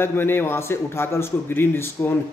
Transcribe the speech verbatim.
मैंने वहाँ से उठाकर उसको ग्रीन स्कोन